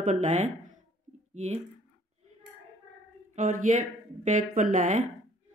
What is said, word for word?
पल्ला है ये, और ये बैक पल्ला है।